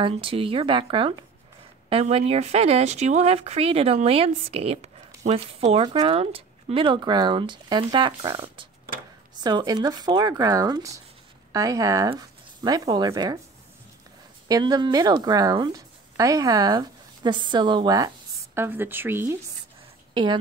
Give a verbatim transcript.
onto your background. And when you're finished, you will have created a landscape with foreground, middle ground, and background. So in the foreground, I have my polar bear. In the middle ground, I have the silhouettes of the trees and